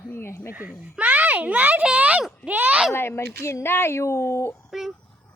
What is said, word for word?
นี่ไงไม่กินไม่ไม่ทิ้งทิ้งอะไรมันกินได้อยู่